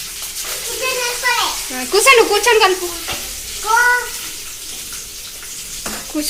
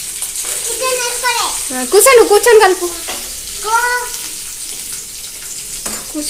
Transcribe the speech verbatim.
కూర్చోండి కూర్చొని కలుపు కూర్చో